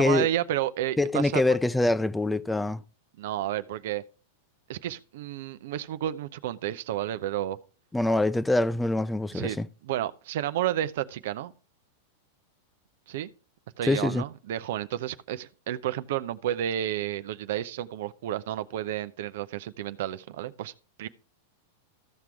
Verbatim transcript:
madre ¿Qué, ya, pero qué eh, tiene que pasa ver que sea de la República? No, a ver, porque es que es, mm, es mu- mucho contexto, ¿vale? Pero Bueno, vale, intenta dar lo máximo posible, sí. sí. Bueno, se enamora de esta chica, ¿no? ¿Sí? Hasta ahí Sí, sí, llegamos, sí. ¿no? De joven. Entonces, es- él, por ejemplo, no puede. Los Jedi son como los curas, ¿no? No pueden tener relaciones sentimentales, ¿vale? Pues pri-